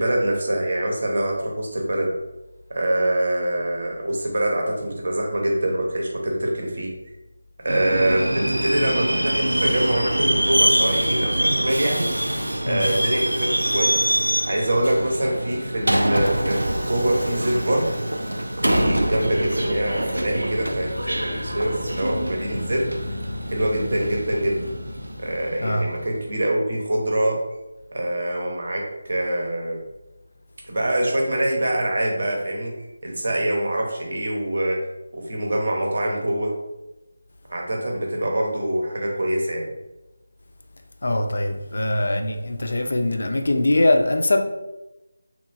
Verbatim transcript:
البلد نفسها. يعني مثلا لو هتروح وسط البلد، آه وسط البلد عادة بتبقى زحمة جدا وما تلاقيش مكان تركن فيه. آه بتبتدي لما تروح ناحية التجمع وناحية أكتوبر، سواء يمين أو سواء شمال يعني، آه الدنيا بتخف شوية. عايز أقول لك مثلا في في, ال- في في أكتوبر في زيت بارك، دي جامدة جدا. هي ملاهي كده بتاعت سويس اللي هو في مدينة زد، حلوة جدا جدا جدا. آه يعني اه. مكان كبير أوي فيه خضرة، آه ومعاك آه بقى شوية ملاهي بقى ألعاب بقى، فاهمني، الساقية ومعرفش إيه و... وفي مجمع مطاعم جوه. عادة بتبقى برضو حاجة كويسة يعني. اه طيب، آه يعني انت شايف ان الاماكن دي هي الانسب؟